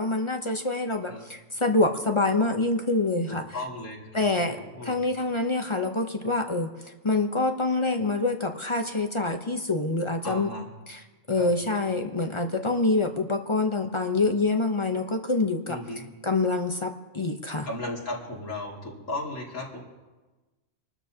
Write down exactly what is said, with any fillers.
มันน่าจะช่วยให้เราแบบสะดวกสบายมากยิ่งขึ้นเลยค่ะ ถูกต้องเลยครัแต่บทั้งนี้ทั้งนั้นเนี่ยค่ะเราก็คิดว่าเอ่อมันก็ต้องแลกมาด้วยกับค่าใช้จ่ายที่สูงหรืออาจจะอะฮะเออใช่เหมือนอาจจะต้องมีแบบอุปกรณ์ต่างๆเยอะแยะมากมายเนาะก็ขึ้นอยู่กับอือฮึกำลังทรัพย์อีกค่ะกำลังทรัพย์ของเราถูกต้องเลยครับผม